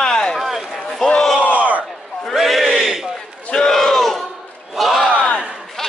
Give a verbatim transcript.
Five, four, three, two, one.